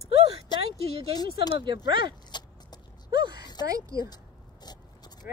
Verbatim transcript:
Whew, thank you. You gave me some of your breath. Whew, thank you.